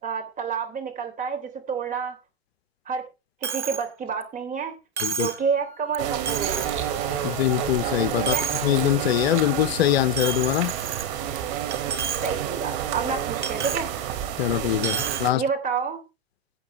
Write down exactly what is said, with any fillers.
अ, तालाब में निकलता है जिसे तोड़ना हर किसी के बस की बात नहीं है, बिल्कुल जो कि है कमल का फूल। बिल्कुल सही पता। एकदम सही है, बिल्कुल सही आंसर है तुम्हारा। सही जवाब। अब मैं पूछती हूँ, ठीक है। चलो ठीक है, ये लास्ट। बताओ